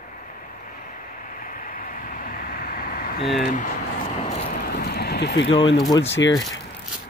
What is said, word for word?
And if we go in the woods here,